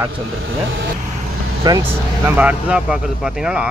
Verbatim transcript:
ஆச்சு வந்திருக்குங்க ஃப்ரெண்ட்ஸ். நம்ம அடுத்ததாக பார்க்குறது பார்த்தீங்கன்னா